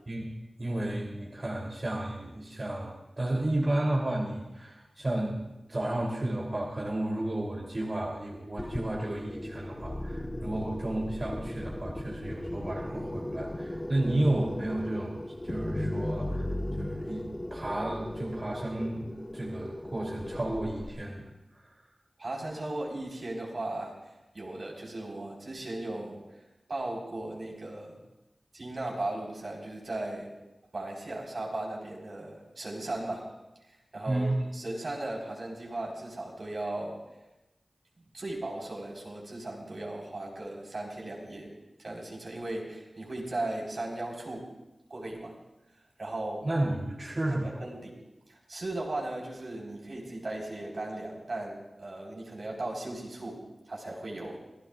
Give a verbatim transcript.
因因为你看像像，但是一般的话，你像早上去的话，可能我如果我的计划，我计划这个一天的话，如果我中午下午去的话，确实有时候晚上会回不来。那你有没有这种，就是说，就是一爬就爬山这个过程超过一天的？爬山超过一天的话，有的，就是我之前有报过那个金纳巴鲁山，就是在马来西亚沙巴那边的神山嘛。然后神山的爬山计划至少都要，最保守来说，至少都要花个三天两夜这样的行程，因为你会在山腰处过个夜晚，然后那你吃什么登顶？吃的话呢，就是你可以自己带一些干粮，但呃，你可能要到休息处，它才会有